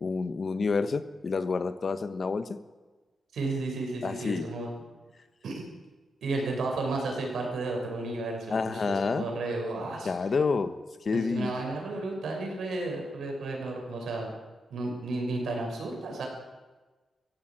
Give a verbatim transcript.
un, un universo y las guarda todas en una bolsa. Sí, sí, sí, sí, sí, sí, es Así. como... Y él de todas formas hace parte de otro universo. Ush, es como Ajá. re guas. Claro. Es que Es una di- vaina re brutal y re, re, re, no- o sea, no- ni, ni tan absurda. O sea,